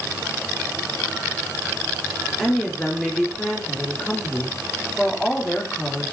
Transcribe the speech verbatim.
Any of them may be planted in company, for all their colors